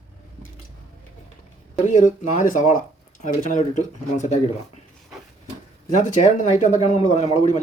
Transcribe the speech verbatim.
ചെറിയൊരു നാല് സവാള വെളിച്ചെണ്ണയിലോട്ടിട്ട് നമ്മൾ സെറ്റാക്കി എടുക്കണം. ഇതിനകത്ത് ചേരേണ്ട ഐറ്റം എന്തൊക്കെയാണെന്ന് നമ്മൾ പറഞ്ഞു. മുളക് പൊടി,